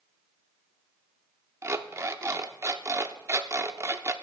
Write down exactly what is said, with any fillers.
(no speech)